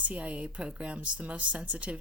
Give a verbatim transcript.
C I A programs, the most sensitive